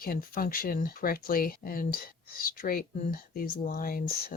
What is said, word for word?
can function correctly and straighten these lines.